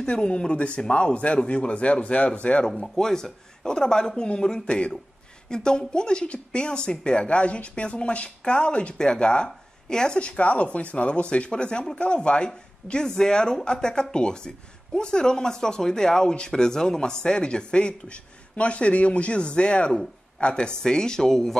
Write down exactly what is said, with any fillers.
ter um número decimal, zero vírgula zero zero zero alguma coisa, eu trabalho com um número inteiro. Então, quando a gente pensa em pH, a gente pensa numa escala de pH, e essa escala, eu fui ensinado a vocês, por exemplo, que ela vai de zero até quatorze. Considerando uma situação ideal e desprezando uma série de efeitos, nós teríamos de zero até seis, ou um